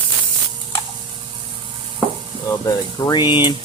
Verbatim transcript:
A little bit of green.